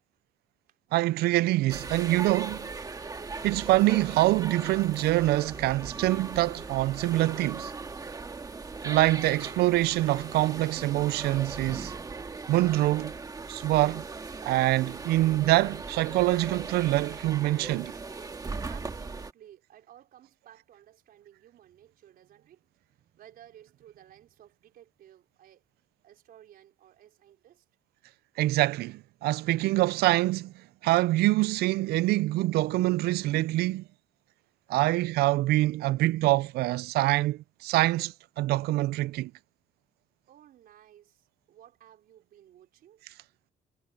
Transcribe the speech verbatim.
Uh, it really is. And you know, it's funny how different genres can still touch on similar themes. Like the exploration of complex emotions is Munro, Swar, and in that psychological thriller you mentioned. Absolutely. It all comes back to understanding human nature, doesn't it? Whether it's through the lens of detective, a historian, or a scientist. Exactly. Uh, speaking of science, have you seen any good documentaries lately? I have been a bit of a science, science documentary kick. Oh, nice. What have you been watching?